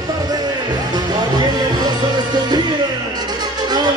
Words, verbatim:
Aquí en el corazón extendido.